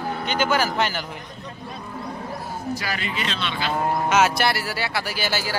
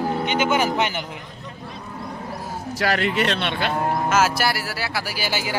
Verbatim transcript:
कितीपर्यंत फायनल होईल? चारही घेणार का? हा चारही जर एखादा घ्यायला गेला